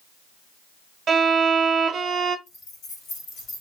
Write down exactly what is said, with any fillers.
(no speech)